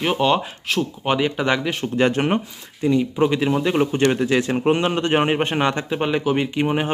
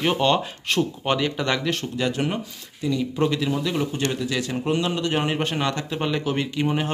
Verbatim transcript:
কেউ অ সুখ অ দিয়ে একটা দাগ দিয়ে সুখ যার জন্য তিনি প্রকৃতির মধ্যে এগুলো খুঁজে পেতে চেয়েছেন। ক্রন্দনরত জননীর পাশে না থাকতে পারলে কবির কী মনে হবে?